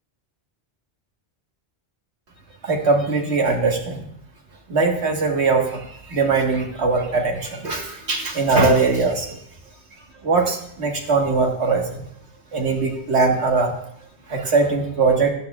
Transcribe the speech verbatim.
I completely understand. Life has a way of demanding our attention in other areas. What's next on your horizon? Any big plan or a exciting project